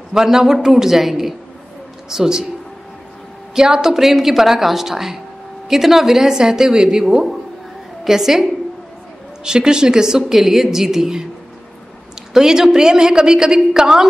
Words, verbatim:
वरना वो टूट जाएंगे। सोचिए, क्या तो प्रेम की पराकाष्ठा है, कितना विरह सहते हुए भी वो कैसे श्री कृष्ण के सुख के लिए जीती हैं। तो ये जो प्रेम है कभी कभी काम